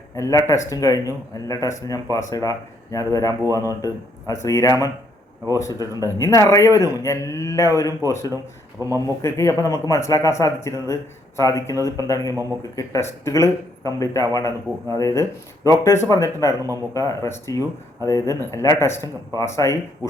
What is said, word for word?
എല്ലാ ടെസ്റ്റും കഴിഞ്ഞു, എല്ലാ ടെസ്റ്റും ഞാൻ പാസ് ചെയ്താൽ ഞാൻ അത് വരാൻ പോകാമെന്ന് പറഞ്ഞിട്ട് ആ ശ്രീരാമൻ പോസ്റ്റ് ഇട്ടിട്ടുണ്ട്. ഇനി നിറയെ വരും, ഇനി എല്ലാവരും പോസ്റ്റ് ഇടും. അപ്പോൾ മമ്മൂക്കയ്ക്ക് അപ്പോൾ നമുക്ക് മനസ്സിലാക്കാൻ സാധിച്ചിരുന്നത് സാധിക്കുന്നത് ഇപ്പം എന്താണെങ്കിൽ മമ്മൂക്കയ്ക്ക് ടെസ്റ്റുകൾ കംപ്ലീറ്റ് ആവാണ്ടാണ് പോകും. അതായത് ഡോക്ടേഴ്സ് പറഞ്ഞിട്ടുണ്ടായിരുന്നു മമ്മൂക്ക റെസ്റ്റ് ചെയ്യൂ, അതായത് എല്ലാ ടെസ്റ്റും പാസ്സായി